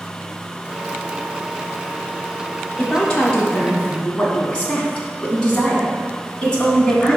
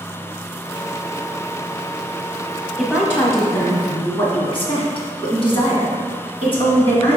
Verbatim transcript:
If I try to learn from you what you expect, what you desire, it's only that I